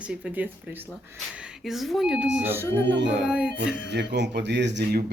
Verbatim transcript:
В під'їзд прийшла. І дзвоню, думаю, що не набирається. В якому під'їзді любить.